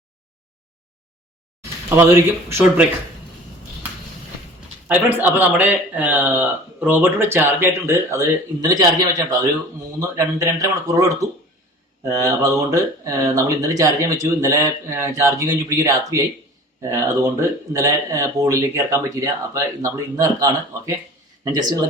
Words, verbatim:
അപ്പോൾ അതൊരിക്കും short break. Hi friends, അപ്പോൾ നമ്മുടെ റോബോട്ടിവിടെ ചാർജ് ആയിട്ടുണ്ട്. അത് ഇന്നലെ ചാർജ് ചെയ്യാൻ വെച്ചിട്ടുണ്ടോ, അതൊരു മൂന്ന് രണ്ട് രണ്ടര മണിക്കൂറോളം എടുത്തു. അപ്പോൾ അതുകൊണ്ട് നമ്മൾ ഇന്നലെ ചാർജ് ചെയ്യാൻ വെച്ചു. ഇന്നലെ ചാർജിങ് കഴിഞ്ഞപ്പോഴേക്കും രാത്രിയായി. അതുകൊണ്ട് ഇന്നലെ പോളിലേക്ക് ഇറക്കാൻ പറ്റിയില്ല. അപ്പോൾ നമ്മൾ ഇന്ന് ഇറക്കാണ്. ഓക്കെ, ഞാൻ ജസ്റ്റ്